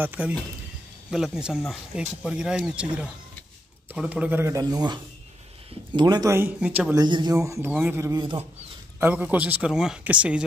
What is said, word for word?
बात का भी गलत नहीं समझना। एक ऊपर गिरा एक नीचे गिरा, थोड़े थोड़े करके डाल लूँगा। धोने तो आई नीचे भले गिर गए हो, धोएंगे फिर भी। तो अब का कोशिश करूँगा कि सही